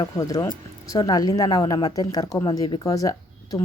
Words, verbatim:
ಹೋದರು. ಸೊ ಅಲ್ಲಿಂದ ನಾವು ನಮ್ಮ ಅತ್ತೆನ ಕರ್ಕೊಂಬಂದ್ವಿ. ಬಿಕಾಸ್